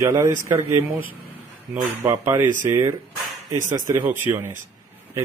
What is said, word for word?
Ya la descarguemos, nos va a aparecer estas tres opciones.